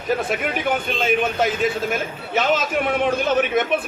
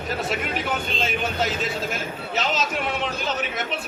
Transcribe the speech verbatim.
ಜನ security council ನ ಇರುವಂತಹ ಈ ದೇಶದ ಮೇಲೆ ಯಾವ ಆಕ್ರಮಣ ಮಾಡುವುದಿಲ್ಲ, ಅವರಿಗೆ ವೆಪನ್ಸ್